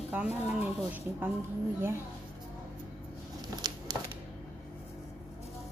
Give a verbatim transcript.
कम है, मैंने रोशनी कम की हुई है।